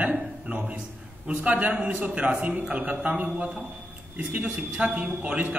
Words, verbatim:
नोबिस। उसका जन्म उन्नीस सौ तिरासी में कलकत्ता में हुआ था। इसकी जो शिक्षा थी वो कॉलेज